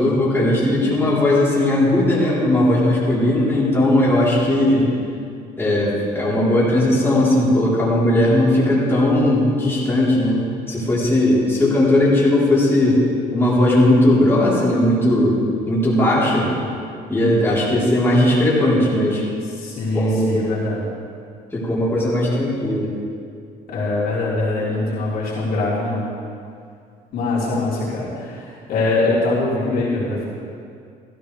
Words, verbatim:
O vocalista ele tinha uma voz assim aguda, né? Uma voz masculina, então eu acho que é, é uma boa transição, assim, colocar uma mulher não fica tão distante, né? Se fosse, se o cantor antigo fosse uma voz muito grossa, né? Muito, muito baixa, ia, acho que ia ser mais discrepante, mas Sim, sim, é verdade. ficou uma coisa mais tranquila. É verdade, ele não tem uma voz tão grave, não. Massa, massa, cara. É, eu tava ouvindo aí,